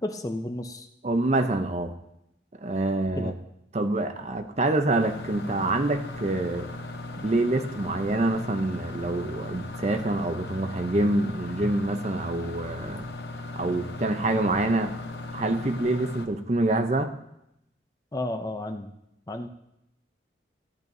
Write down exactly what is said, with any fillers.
افصل بالنص أو مثلا اه آه، كده. طب آه، كنت عايز أسألك أنت عندك آه، بلاي ليست معينة مثلا لو بتسافر أو بتروح الجيم الجيم مثلا أو آه، أو بتعمل حاجة معينة، هل في بلاي ليست أنت بتكون مجهزها؟ اه اه عندي عندي